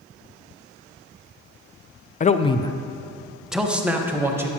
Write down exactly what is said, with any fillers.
I don't mean that. Tell Snap to watch it